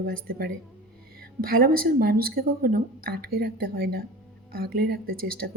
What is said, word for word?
ভালোবাসতে পারে। ভালোবাসার মানুষকে কখনো আটকে রাখতে হয় না, আগলে রাখতে চেষ্টা